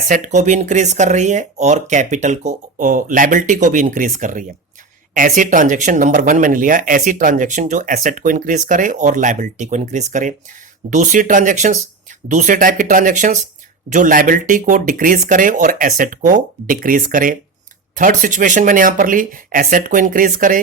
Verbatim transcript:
Asset को भी increase कर रही है और कैपिटल को, लायबिलिटी को भी इंक्रीज कर रही है। ऐसी ट्रांजैक्शन नंबर वन मैंने लिया, ऐसी ट्रांजैक्शन जो एसेट को इंक्रीज करे और लायबिलिटी को इंक्रीज करे। दूसरी ट्रांजैक्शंस, दूसरे टाइप की ट्रांजैक्शंस जो लायबिलिटी को डिक्रीज करे और एसेट को डिक्रीज करे। थर्ड सिचुएशन मैंने यहां पर ली, एसेट को इंक्रीज करे